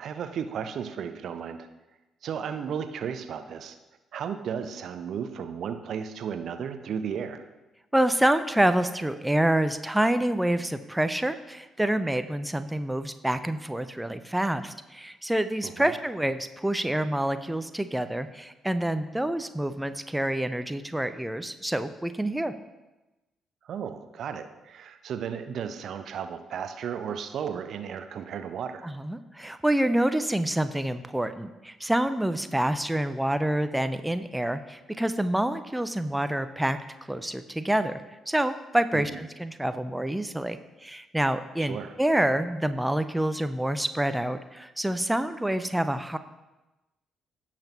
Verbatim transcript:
I have a few questions for you if you don't mind. So I'm really curious about this. How does sound move from one place to another through the air? Well, sound travels through air as tiny waves of pressure that are made when something moves back and forth really fast. So these Hmm. pressure waves push air molecules together, and then those movements carry energy to our ears so we can hear. Oh, got it. So then it- does sound travel faster or slower in air compared to water? Uh-huh. Well, you're noticing something important. Sound moves faster in water than in air because the molecules in water are packed closer together. So vibrations Hmm. can travel more easily. Now, in Sure. air, the molecules are more spread out. So sound waves have a